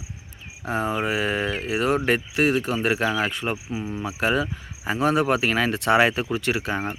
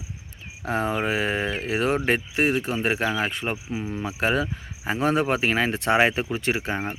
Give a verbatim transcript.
ஒரு ஏதோ டெத்து இதுக்கு வந்திருக்காங்க ஆக்சுவலாக மக்கள். அங்கே வந்து பார்த்திங்கன்னா இந்த சாராயத்தை குடிச்சிருக்காங்க.